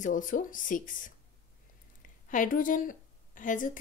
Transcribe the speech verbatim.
is also six. Hydrogen has a